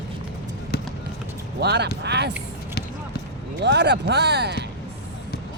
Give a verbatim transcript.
What a pass! What a pass!